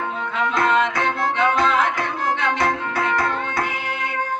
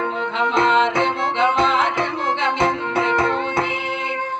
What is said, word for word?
முகமாறு முகமாறு முகமென்று பூஜே